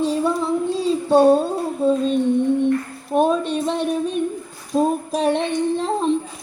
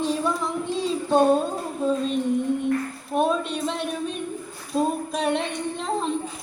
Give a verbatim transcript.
വാങ്ങി പോകുവിൻ, ഓടി വരുവിൻ പൂക്കളെല്ലാം